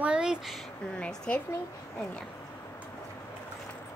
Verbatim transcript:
one of these, and then there's Tiffany, and yeah.